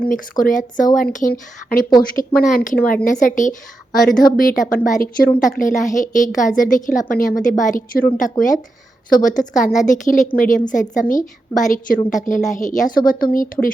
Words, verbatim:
Mix करूयात चव आणखीन आणि पौष्टिकपणा आणखीन वाढण्यासाठी अर्ध बीट आपण बारीक चिरून टाकलेला आहे। एक गाजर देखील आपण यामध्ये बारीक चिरून टाकूयात। सोबतच कांदा देखील एक मीडियम साईजचा मी बारीक चिरून टाकलेला आहे। यासोबत तुम्ही थोडी